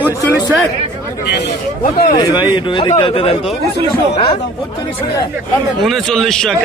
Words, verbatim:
উনচল্লিশ ভাই একটু দিক দেন তো উনচল্লিশশো